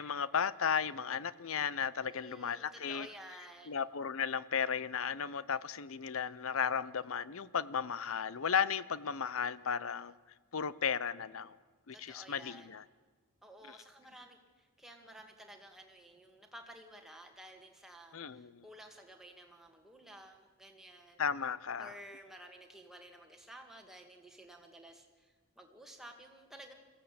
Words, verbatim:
mga bata, yung mga anak niya na talagang Mm, totoo lumalaki, 'yan. na puro na lang pera yung inaano mo tapos hindi nila nararamdaman yung pagmamahal. Wala na yung pagmamahal, parang puro pera na lang, which is Totoo mali 'yan. na. Oo, Mm, saka maraming kaya marami talagang ano, eh, yung napapariwara dahil din sa mm, kulang sa gabay ng mga magulang, ganyan. tama ka. Or maraming naghihiwalay na mag-asawa dahil hindi sila madalas mag-usap, yung talagang